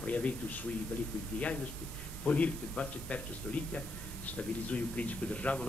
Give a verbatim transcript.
проявити у своїй великої діяльності, повірте, двадцять перше століття стабілізує українську державу.